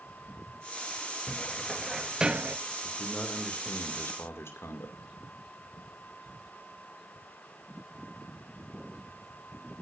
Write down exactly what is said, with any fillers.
Do not understand his father's conduct.